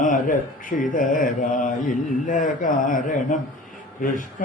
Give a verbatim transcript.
രക്ഷിതരായില്ല കാരണം കൃഷ്ണ